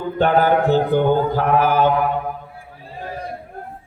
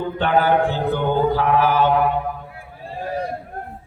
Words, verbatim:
তারা থেকেও খারাপ।